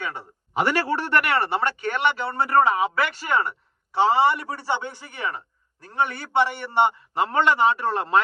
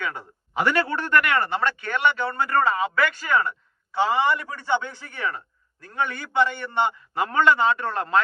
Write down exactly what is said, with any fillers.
വേണ്ടത്. അതിന്റെ കൂട്ടത്തിൽ തന്നെയാണ് നമ്മുടെ കേരള ഗവൺമെന്റിനോട് അപേക്ഷയാണ്, കാല് പിടിച്ച് അപേക്ഷിക്കുകയാണ്. നിങ്ങൾ ഈ പറയുന്ന നമ്മളുടെ നാട്ടിലുള്ള